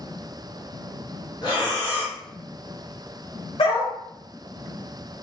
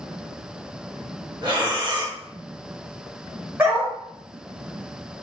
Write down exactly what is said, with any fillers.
(no speech)